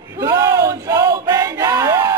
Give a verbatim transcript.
Drones open now!